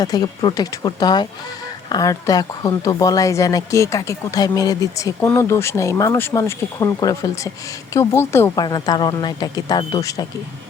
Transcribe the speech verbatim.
থেকে প্রোটেক্ট করতে হয়। আর তো এখন তো বলাই যায় না কে কাকে কোথায় মেরে দিচ্ছে, কোনো দোষ নাই, মানুষ মানুষকে খুন করে ফেলছে, কেউ বলতেও পারে না তার অন্যায়টা কি, তার দোষটা কি।